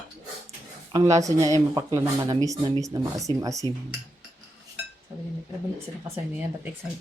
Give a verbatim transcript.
Ang lasa niya ay mapakla naman, na miss na miss na maasim-asim. Sabi niya, pero balik sila kasay na yan, ba't excited